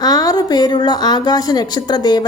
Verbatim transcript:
ആറ് പേരുള്ള ആകാശ നക്ഷത്ര ദേവത